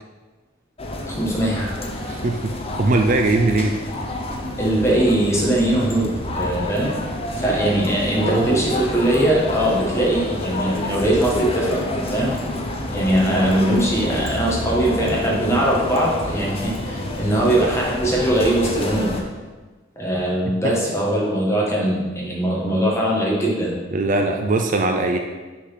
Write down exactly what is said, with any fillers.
خمسمية هم الباقي جايين منين؟ الباقي سودانيين وهنود فاهم؟ فيعني انت بتمشي في الكليه اه بتلاقي يعني لو لقيت مصري بتفرق فاهم؟ يعني انا بمشي انا واصحابي احنا بنعرف بعض يعني ان هو بيبقى حد شكله غريب وسط الهنود آه بس فهو الموضوع كان يعني الموضوع فعلا غريب جدا. لا لا بص انا على ايه